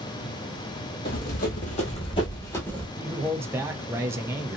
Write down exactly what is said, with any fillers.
You holds back rising anger.